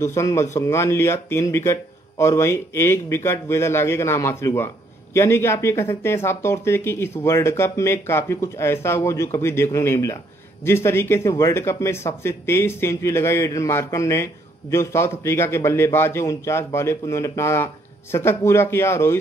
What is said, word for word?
दुश्मन मधुसूदन लिया तीन विकेट और वहीं एक विकेट वेदलागे का नाम हासिल हुआ। यानी कि आप ये कह सकते हैं साफ तौर से कि इस वर्ल्ड कप में काफी कुछ ऐसा हुआ जो कभी देखने को नहीं मिला। जिस तरीके से वर्ल्ड कप में सबसे तेज सेंचुरी लगाई एडन मार्करम ने, जो साउथ अफ्रीका के बल्लेबाज है, उनचास बॉलों पर उन्होंने अपना शतक पूरा किया। रोहित